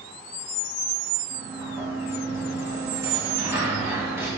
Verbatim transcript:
(no speech)